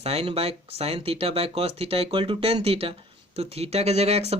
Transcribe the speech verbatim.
Sign by sine theta by cos theta equal to tan theta. तो theta के जगह x